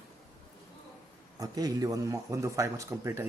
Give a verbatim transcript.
Okay, ಇಲ್ಲಿ ಒಂದು ಒಂದು ಫೈವ್ ಮಾರ್ಕ್ಸ್ ಕಂಪ್ಲೀಟ್ ಆಯಿತು.